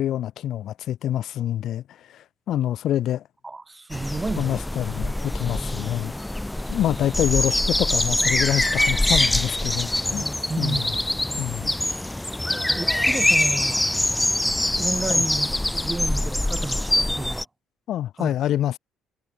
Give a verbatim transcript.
いうような機能がついてますんで、あの、それですごい話したりもできますね。まあ、大体よろしくとか、まあ、それぐらいしか話さないんですけど、うん。うんえ、ヒロさんはオンラインゲームで肩にしたことがああ、はい、あります。